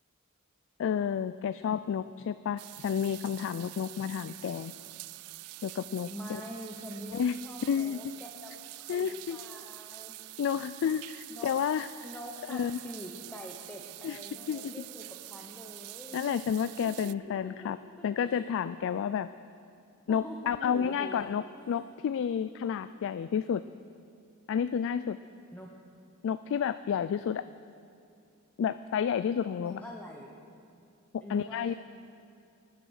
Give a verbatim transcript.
เออแกชอบนกใช่ปะฉันมีคำถามนกนกมาถามแกเกี่ยวกับนกไม่ฉันไม่ได้ชอบนกแกะจำไม่ได้นกแกว่านกเออปีกไก่เป็ดอะไรไม่ได้ถูกกับฉันเลยนั่นแหละฉันว่าแกเป็นแฟนคลับฉันก็จะถามแกว่าแบบนกเอาเอาง่ายๆก่อนนกนกที่มีขนาดใหญ่ที่สุดอันนี้คือง่ายสุดนกนกที่แบบใหญ่ที่สุดอะแบบไซส์ใหญ่ที่สุดของนกอะอะไรอันนี้ง่าย